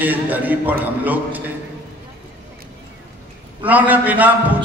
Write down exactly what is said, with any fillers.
दरी पर हम लोग थे। उन्होंने बिना पूछे